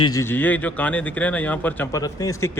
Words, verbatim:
जी जी जी ये जो काने दिख रहे हैं ना, यहाँ पर चंपा रखते हैं, इसकी